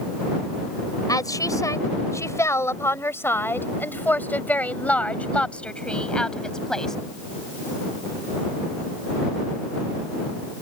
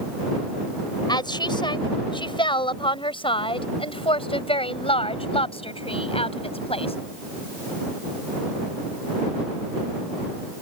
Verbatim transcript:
As she sank, she fell upon her side and forced a very large lobster tree out of its place.